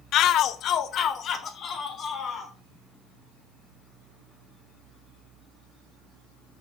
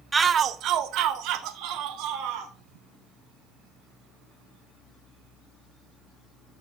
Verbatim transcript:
Ow, ow, ow, ow, ow, ow.